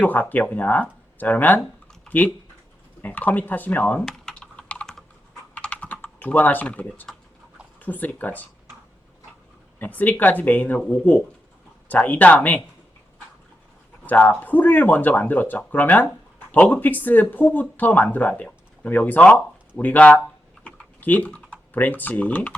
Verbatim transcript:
로 갈게요. 그냥. 자, 그러면 git 네, 커밋 하시면 두 번 하시면 되겠죠. 투, 쓰리까지. 네, 쓰리까지 메인을 오고, 자, 이 다음에 자, 포를 먼저 만들었죠. 그러면 버그픽스 포부터 만들어야 돼요. 그럼 여기서 우리가 git branch